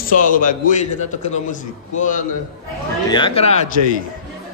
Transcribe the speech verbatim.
Solo o bagulho, já tá tocando uma musicona. Tem a grade aí.